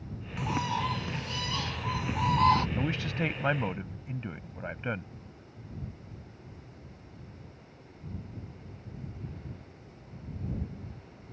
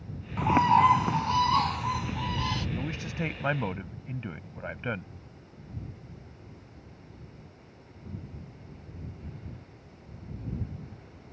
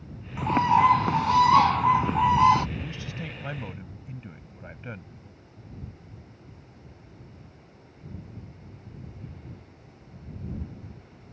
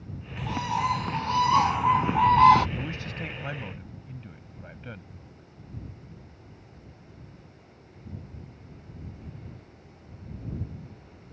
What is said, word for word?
I wish to state my motive in doing what I've done.